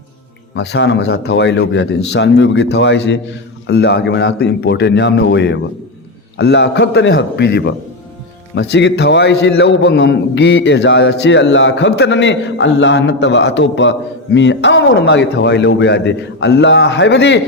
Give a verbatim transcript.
ꯃꯁꯥꯅ ꯃꯁꯥ ꯊꯋꯥꯏ ꯂꯧꯕ ꯌꯥꯗꯦ ꯏꯟꯁꯥꯟ ꯃꯤꯑꯣꯏꯕꯒꯤ ꯊꯋꯥꯏꯁꯤ ꯑꯜꯂꯥꯍꯒꯤ ꯃꯅꯥꯛꯇ ꯏꯝꯄꯣꯔꯇꯦꯟ ꯌꯥꯝꯅ ꯑꯣꯏꯌꯦꯕ ꯑꯜꯂꯥꯍ ꯈꯛꯇꯅꯤ ꯍꯛ ꯄꯤꯔꯤꯕ ꯃꯁꯤꯒꯤ ꯊꯋꯥꯏꯁꯤ ꯂꯧꯕ ꯉꯝꯒꯤ ꯑꯦꯖꯥꯖ ꯑꯁꯤ ꯑꯜꯂꯥꯍ ꯈꯛꯇꯅꯅꯤ ꯑꯜꯂꯥꯍ ꯅꯠꯇꯕ ꯑꯇꯣꯞꯄ ꯃꯤ ꯑꯃꯐꯥꯎꯅ ꯃꯥꯒꯤ ꯊꯋꯥꯏ ꯂꯧꯕ ꯌꯥꯗꯦ ꯑꯜꯂꯥꯍ ꯍꯥꯏꯕꯗꯤ